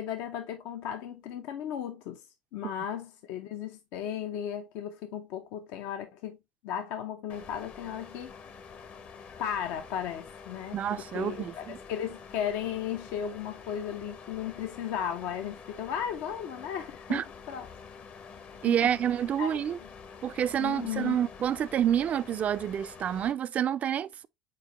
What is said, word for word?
daria para ter contado em trinta minutos, mas eles estendem e aquilo fica um pouco, tem hora que dá aquela movimentada, tem hora que para, parece, né? Nossa, é horrível. Parece que eles querem encher alguma coisa ali que não precisava. Aí a gente fica, vai, vamos, né? Pronto. E é, é muito ruim, porque você não, você não, quando você termina um episódio desse tamanho, você não tem nem